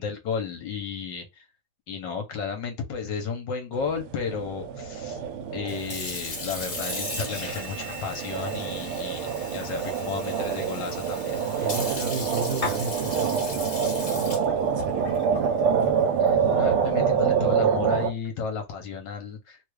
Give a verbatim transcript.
del gol. Y, y no, claramente pues es un buen gol, pero eh, la verdad el Inter le mete mucha pasión y, y, y a Sergio cómo va a meter ese golazo también. Ah, metiéndole toda la pasión al,